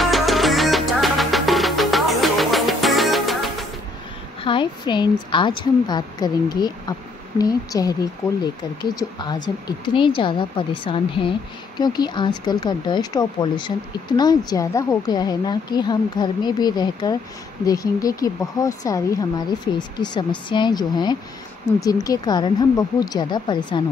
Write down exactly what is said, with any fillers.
hi friends, आज हम बात करेंगे अपने चेहरे को लेकर के, जो आज हम इतने ज़्यादा परेशान हैं क्योंकि आजकल का डस्ट और पॉल्यूशन इतना ज़्यादा हो गया है ना कि हम घर में भी रहकर देखेंगे कि बहुत सारी हमारे फेस की समस्याएं जो हैं जिनके कारण हम बहुत ज़्यादा परेशान हो